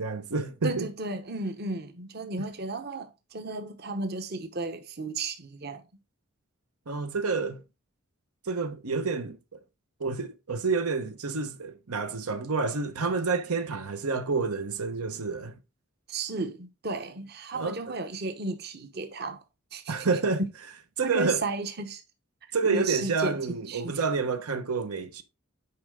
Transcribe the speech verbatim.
这样子。对对对，嗯嗯，就你会觉得，就是他们就是一对夫妻这样。哦，这个这个有点，我是我是有点就是脑子转不过来，是他们在天堂还是要过人生就是了。是，对，他们就会有一些议题给他们，这个塞一些这个有点像，我不知道你有没有看过美剧，